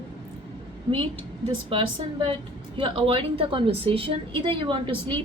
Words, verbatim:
meet this person but you're avoiding the conversation. Either you want to sleep